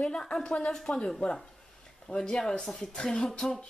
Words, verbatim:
Et là un point neuf point deux, voilà. On va dire ça fait très longtemps